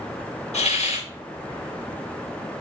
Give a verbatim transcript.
(no speech)